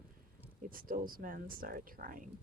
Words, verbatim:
Its those men start crying.